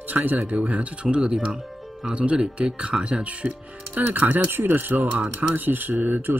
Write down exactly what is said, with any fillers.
拆下来给我看，就从这个地方啊，从这里给卡下去。但是卡下去的时候啊，它其实就